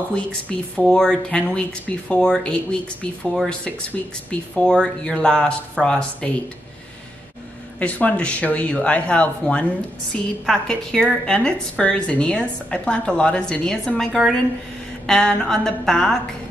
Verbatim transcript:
weeks before, ten weeks before, eight weeks before, six weeks before your last frost date. I just wanted to show you, I have one seed packet here and it's for zinnias. I plant a lot of zinnias in my garden, and on the back